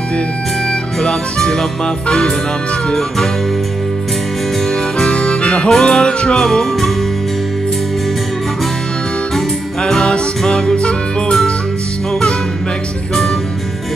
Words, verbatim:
But I'm still on my feet and I'm still in a whole lot of trouble. And I smuggled some folks and smoked some Mexico.